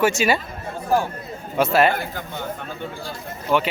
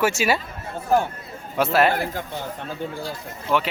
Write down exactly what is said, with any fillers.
వచ్చి వస్తాయా? ఓకే.